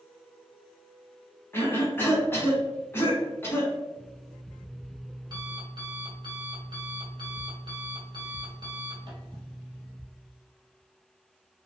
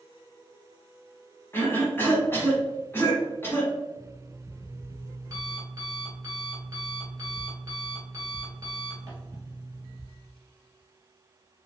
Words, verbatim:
(no speech)